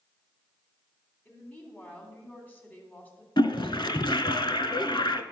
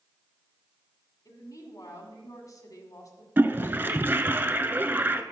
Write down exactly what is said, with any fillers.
In the meanwhile, New York City lost a third of its population.